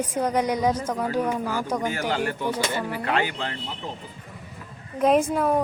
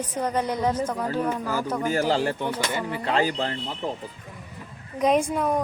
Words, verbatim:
ಇವಾಗ ಅಲ್ಲೆಲ್ಲರೂ ತಗೊಂಡ್ರು, ಇವಾಗ ನಾವು ತಗೊಂತೀವಿ. ಗೈಸ್ ನಾವು